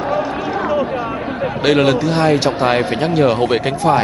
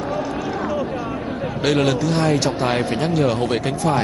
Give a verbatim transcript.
Đây là lần thứ hai trọng tài phải nhắc nhở hậu vệ cánh phải